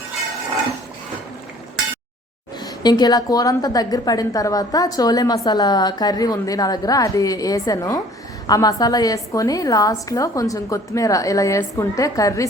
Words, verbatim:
ఇంక ఇలా కూర అంతా దగ్గర పడిన తర్వాత చోలే మసాలా కర్రీ ఉంది నా దగ్గర, అది వేసాను. ఆ మసాలా వేసుకొని లాస్ట్లో కొంచెం కొత్తిమీర ఇలా వేసుకుంటే కర్రీ